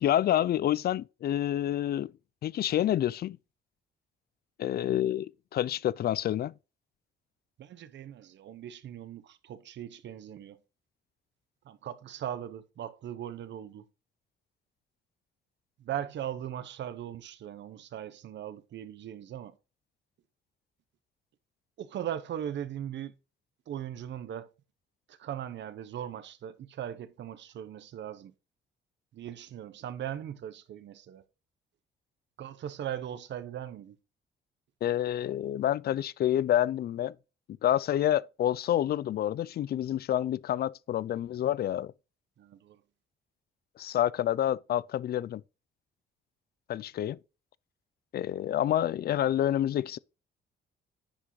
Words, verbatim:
Ya abi, abi o yüzden eee, peki şeye ne diyorsun? Eee Talisca transferine. Bence değmez ya. on beş milyonluk topçuya hiç benzemiyor. Tam katkı sağladı. Attığı goller oldu. Belki aldığı maçlarda olmuştur. Yani onun sayesinde aldık diyebileceğimiz ama o kadar para ödediğim bir oyuncunun da tıkanan yerde zor maçta iki hareketle maçı çözmesi lazım diye düşünüyorum. Sen beğendin mi Talisca'yı mesela? Galatasaray'da olsaydı der miydin? Eee, ben Talisca'yı beğendim mi? Galatasaray'a olsa olurdu bu arada. Çünkü bizim şu an bir kanat problemimiz var ya. Ha, doğru. Sağ kanada atabilirdim Talisca'yı. Eee, ama herhalde önümüzdeki